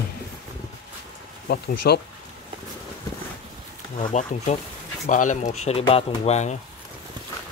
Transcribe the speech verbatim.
Bóp thùng xốp. Rồi bóp thùng xốp. Ba là một series ba thùng vàng nhé.